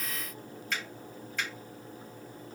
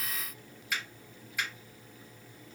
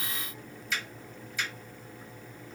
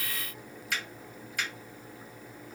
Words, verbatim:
(no speech)